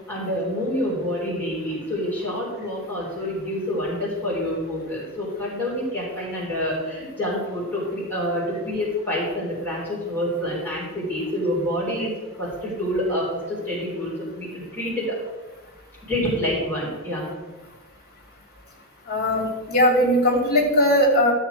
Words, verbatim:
and uh, move your body daily. So a short walk also it gives wonders for your focus. So cut down the caffeine and uh, junk food to, cre- uh, to create spikes and crashes worsen anxiety. So your body is first tool, uh, first steady tool. So we treat it, treat it like one. Yeah. Um, yeah, when you come to like uh, uh,